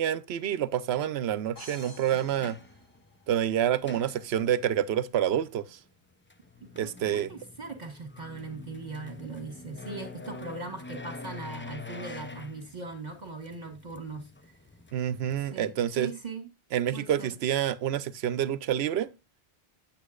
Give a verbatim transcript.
M T V lo pasaban en la noche en un programa donde ya era como una sección de caricaturas para adultos. No Este, puede ser que haya estado en M T V ahora que lo dices. Sí, estos programas que pasan a- al fin de la transmisión, ¿no? Como bien nocturnos. ujú, Sí, sí, entonces, sí, en puede México ser. existía una sección de lucha libre